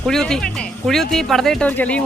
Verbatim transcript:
കുഴികുത്തി കുഴികുത്തി പടതയിട്ട ഒരു ചെളിയും